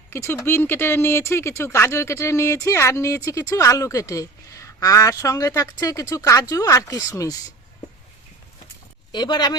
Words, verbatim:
কিছু বিন কেটে নিয়েছি, কিছু গাজর কেটে নিয়েছি, আর নিয়েছি কিছু আলু কেটে, আর সঙ্গে থাকছে কিছু কাজু আর কিশমিশ। এবার আমি